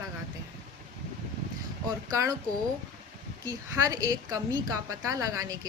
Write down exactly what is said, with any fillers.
लगाते हैं और कण को की हर एक कमी का पता लगाने के